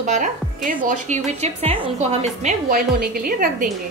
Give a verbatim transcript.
दोबारा के वॉश किए हुए चिप्स हैं उनको हम इसमें बॉईल होने के लिए रख देंगे।